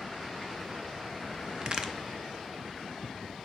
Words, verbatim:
(no speech)